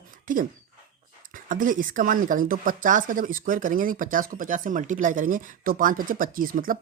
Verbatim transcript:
ठीक है। अब देखिए इसका मान निकालेंगे तो पचास का जब स्क्वायर करेंगे, पचास को पचास से मल्टीप्लाई करेंगे तो पाँच पच्चे पच्चीस, मतलब